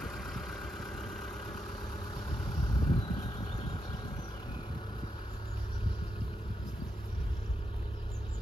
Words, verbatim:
(no speech)